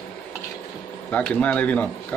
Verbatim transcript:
ลากขึ้นมาเลยพี่น้อง